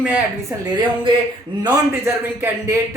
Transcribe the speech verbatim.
में एडमिशन ले रहे होंगे नॉन डिजर्विंग कैंडिडेट